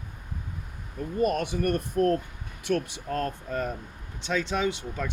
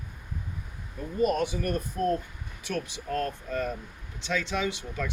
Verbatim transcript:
There was another four tubs of um, potatoes, or bags